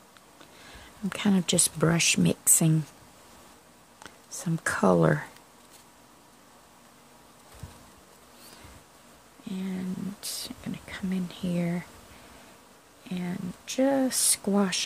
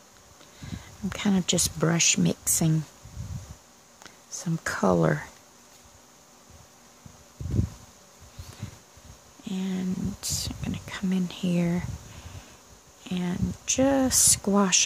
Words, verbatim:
I'm kind of just brush mixing some color. And I'm going to come in here and just squash